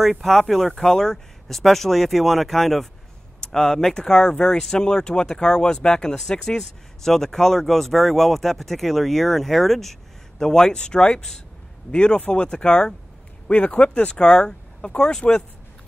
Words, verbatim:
Very popular color, especially if you want to kind of uh, make the car very similar to what the car was back in the sixties. So the color goes very well with that particular year and heritage. The white stripes, beautiful with the car. We've equipped this car, of course, with